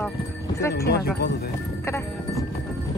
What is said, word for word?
스트레칭 하자. 그래.